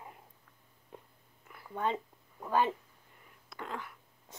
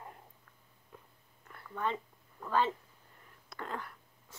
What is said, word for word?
Come on, come on. Uh,